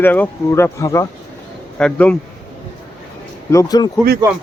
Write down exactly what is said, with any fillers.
দেখো পুরোটা ফাঁকা, একদম লোকজন খুবই কম।